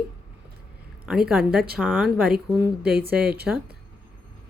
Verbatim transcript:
आणि कांदा छान बारीक होऊन द्यायचा आहे याच्यात.